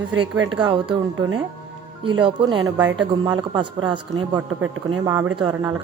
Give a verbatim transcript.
ఫ్రీక్వెంట్గా అవుతూ ఉంటూనే ఈలోపు నేను బయట గుమ్మాలకు పసుపు రాసుకుని బొట్టు పెట్టుకుని మామిడి తోరణాలు